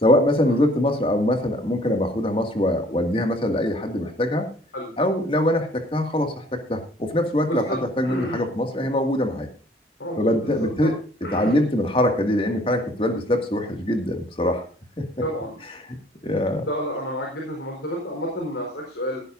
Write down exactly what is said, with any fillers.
سواء مثلًا نزلت مصر أو مثلًا ممكن أبقى آخُدها مصر و وأدّيها مثلًا لأي حد محتاجها، حلو. أو لو أنا احتجتها خلاص احتجتها، وفي نفس الوقت لو حد بالضبط. احتاج منّي حاجة في مصر هي موجودة معايا. موجودة فبالت بالضبط آه. بالتالي اتعلّمت من الحركة دي، لإنّي فعلًا كنت بالبس لبس وِحِش جدًا بصراحة. طبعًا. ياه! طبعًا أنا معاك جدًا في الموضوع ده. طَب أنت عامةً هاسألك سؤال